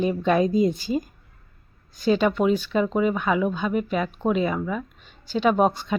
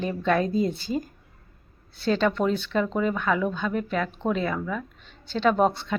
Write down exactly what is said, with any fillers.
লেপ গায়ে দিয়েছি সেটা পরিষ্কার করে ভালোভাবে প্যাক করে আমরা সেটা বক্স